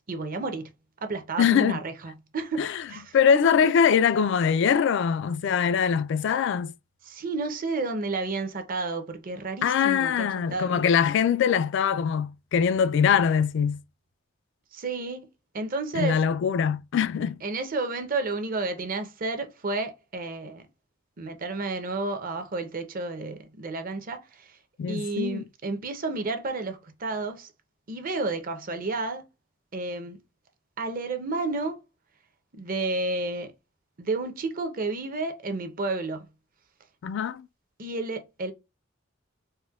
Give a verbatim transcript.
y voy a morir aplastada con una reja. Pero esa reja era como de hierro, o sea, era de las pesadas. Sí, no sé de dónde la habían sacado, porque es rarísimo que haya Ah, estado en como que la esa. gente la estaba como queriendo tirar, decís, Sí, en la entonces locura. en ese momento lo único que tenía que hacer fue eh, meterme de nuevo abajo del techo de, de la cancha Y sí. y empiezo a mirar para los costados y veo de casualidad eh, al hermano de, de un chico que vive en mi pueblo. Ajá. Y el, el